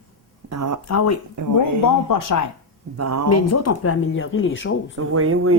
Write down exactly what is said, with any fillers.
Ah, ah oui. oui. Bon, bon, pas cher. Bon. Mais nous autres, on peut améliorer les choses. Oui, oui.